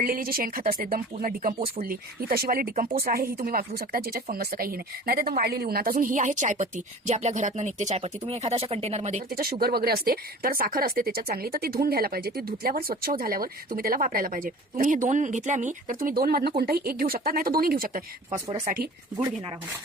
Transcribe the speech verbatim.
पडलेली जी शेणखत असते एकदम पूर्ण डिकम्पोज फुल्ली, ही तशीवाली डिकम्पोज आहे, ही तुम्ही वापरू शकता, ज्याच्यात फंगसचं काही नाही, नाही तर एकदम वाढलेली उन्हात. अजून ही आहे चायपत्ती, जी आपल्या घरातनं निघते चायपत्ती. तुम्ही एखाद्या अशा कंटेनरमध्ये, त्याच्यात शुगर वगैरे असते तर साखर असते त्याच्यात चांगली, तर ती धुवून घ्यायला पाहिजे. ती धुतल्यावर स्वच्छ झाल्यावर तुम्ही त्याला वापरायला पाहिजे. तुम्ही हे दोन घेतल्या मी, तर तुम्ही दोन मधनं कोणताही एक घेऊ शकता, नाही तर दोन्ही घेऊ शकता. फॉस्फरससाठी गुळ घेणार आहोत.